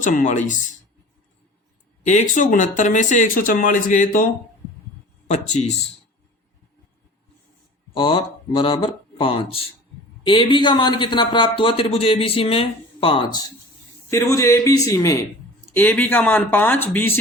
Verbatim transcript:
चौवालीस। एक सौ उनहत्तर में से एक सौ चौवालीस गए तो पच्चीस और बराबर पांच। ए बी का मान कितना प्राप्त हुआ त्रिभुज एबीसी में? पांच। त्रिभुज एबीसी में ए बी का मान पांच, बी सी